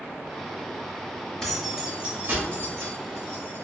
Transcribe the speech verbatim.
(no speech)